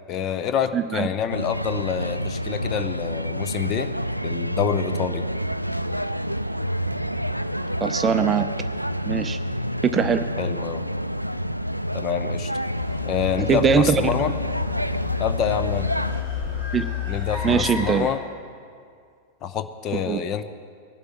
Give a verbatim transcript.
آه، ايه رأيك يعني نعمل افضل آه، تشكيلة كده الموسم ده للدوري الايطالي؟ خلصانة معاك. ماشي، فكرة حلوة. حلو أوي. تمام قشطة. آه، نبدأ هتبدأ انت بحراسة ولا المرمى. ابدأ يا عم. أنا. أبتدي؟ نبدأ في ماشي، حراسة ابدأ. المرمى. هحط آه، يان